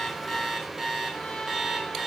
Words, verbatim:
(no speech)